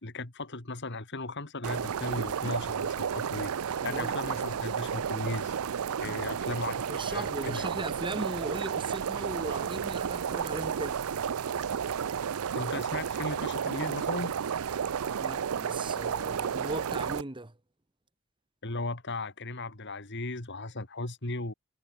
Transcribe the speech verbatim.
اللي كانت فترة مثلًا ألفين وخمسة لغاية ألفين واتناشر مثلًا الفترة دي، يعني أفلام مثلًا زي الباشا تلميذ، آآ أفلام عادل رشّح لي كده. رشّح لي أفلام وقُل لي قصتها وعجبني أتفرّج عليها كده. أنت سمعت فيلم الباشا تلميذ مثلًا؟ بس اللي هو بتاع مين ده؟ اللي هو بتاع كريم عبد العزيز وحسن حسني و